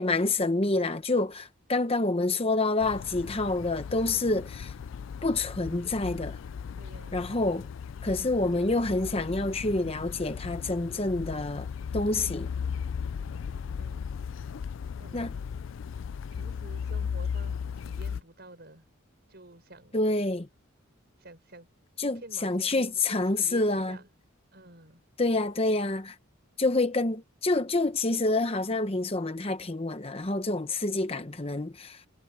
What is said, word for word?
蛮神秘啦。就刚刚我们说到那几套的都是不存在的，然后可是我们又很想要去了解它真正的东西。那平时生活上体验不到的，就想对，想想就天马想去行空想尝体验试啊。一下。嗯对呀，对呀，就会跟就就其实好像平时我们太平稳了，然后这种刺激感可能